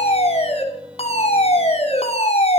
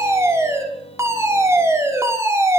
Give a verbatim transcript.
(no speech)